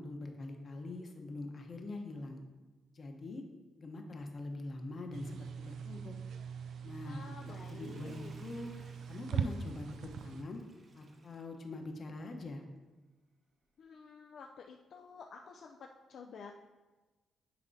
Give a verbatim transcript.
menggantung berkali-kali sebelum akhirnya hilang. Jadi gema terasa lebih lama dan seperti bertumpuk. Nah, ketika kedua itu, kamu pernah coba tepuk tangan atau cuma bicara aja? Hmm, waktu itu aku sempat coba